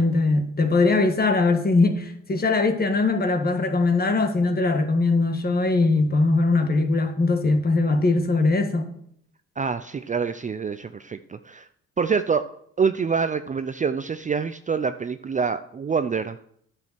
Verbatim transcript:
Te podría avisar a ver si, si ya la viste o no, me la puedes recomendar o si no te la recomiendo yo y podemos ver una película juntos y después debatir sobre eso. Ah, sí, claro que sí, de hecho, perfecto. Por cierto, última recomendación. No sé si has visto la película Wonder.